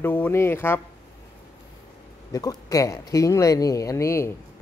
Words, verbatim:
ดูนี่ครับเดี๋ยวก็แกะทิ้งเลยนี่อันนี้